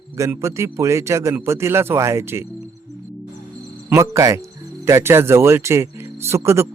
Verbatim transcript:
गणपतीपुळेच्या गणपतीलाच वाहायचे. मग काय, त्याच्या जवळचे सुखदुःख